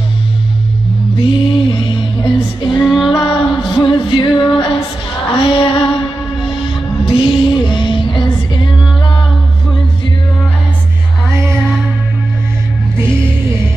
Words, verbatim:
Being as in love with you as I am. Being as in love with you as I am. Being